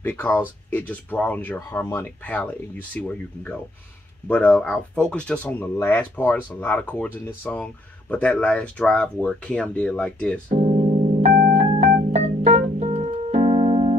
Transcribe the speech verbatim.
because it just broadens your harmonic palette and you see where you can go. But uh, I'll focus just on the last part. There's a lot of chords in this song, but that last drive where Kim did like this.